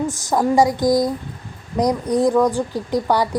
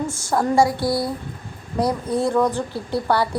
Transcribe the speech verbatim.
friends అందరికీ మేము ఈరోజు కిట్టి పార్టీ